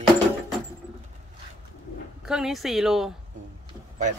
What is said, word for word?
เครื่องนี้สี่โลแปด